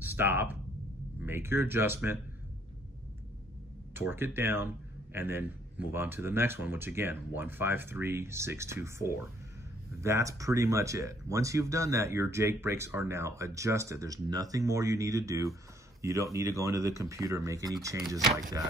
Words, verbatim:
stop, make your adjustment, torque it down, and then move on to the next one, which again, one five three, six two four. That's pretty much it. Once you've done that, your Jake brakes are now adjusted. There's nothing more you need to do. You don't need to go into the computer and make any changes like that.